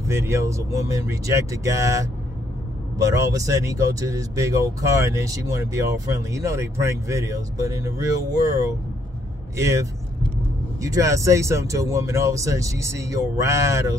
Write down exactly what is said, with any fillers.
Videos, a woman reject a guy, but all of a sudden he go to this big old car and then she want to be all friendly. You know they prank videos, but in the real world, if you try to say something to a woman, all of a sudden she see your ride or